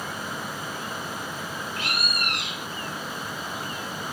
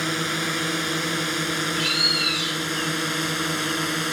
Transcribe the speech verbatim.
(no speech)